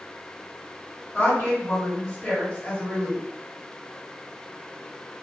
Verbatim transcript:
God gave woman hysterics as a relief.